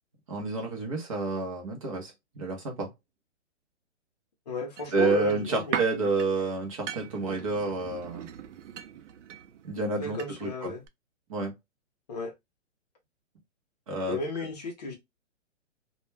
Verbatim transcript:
En lisant le résumé, ça m'intéresse. Il a l'air sympa. Ouais, C'est franchement, heu, j'ai bien aimé. Uncharted, heu, Uncharted, Tomb Raider, heu, Indiana Un peu Jones, comme le truc, cela, quoi. ouais. Ouais, Ouais. Il y a heu, même eu une suite que j